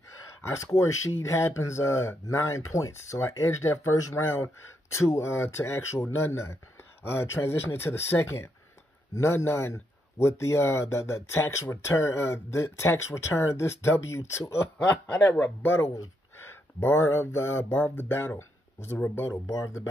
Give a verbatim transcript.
Our score sheet happens uh nine points. So I edged that first round to uh to actual none none. Uh transitioning to the second, none none with the uh the, the tax return uh the tax return this W two. That rebuttal was bar of the uh, bar of the battle. Was the rebuttal bar of the battle.